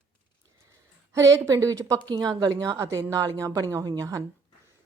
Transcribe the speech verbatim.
ਹਰੇਕ ਪਿੰਡ ਵਿੱਚ ਪੱਕੀਆਂ ਗਲੀਆਂ ਅਤੇ ਨਾਲੀਆਂ ਬਣੀਆਂ ਹੋਈਆਂ ਹਨ।